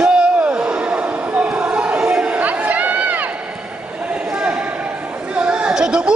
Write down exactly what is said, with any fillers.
Debout!